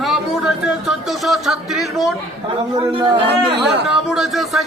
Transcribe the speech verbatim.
vote হয়েছে চোদ্দশো ছত্রিশ ভোট, ভোট হয়েছে